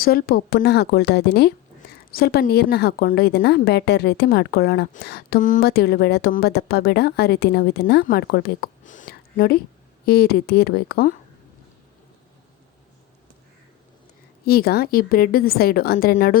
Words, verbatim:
ಸ್ವಲ್ಪ ಉಪ್ಪನ್ನು ಹಾಕ್ಕೊಳ್ತಾ ಇದ್ದೀನಿ. ಸ್ವಲ್ಪ ನೀರನ್ನ ಹಾಕ್ಕೊಂಡು ಇದನ್ನು ಬ್ಯಾಟರ್ ರೀತಿ ಮಾಡ್ಕೊಳ್ಳೋಣ. ತುಂಬ ತಿಳು ಬೇಡ, ತುಂಬ ದಪ್ಪ ಬೇಡ, ಆ ರೀತಿ ನಾವು ಇದನ್ನು ಮಾಡ್ಕೊಳ್ಬೇಕು. ನೋಡಿ, ಈ ರೀತಿ ಇರಬೇಕು. ಈಗ ಈ ಬ್ರೆಡ್ದು ಸೈಡು ಅಂದರೆ ನಡು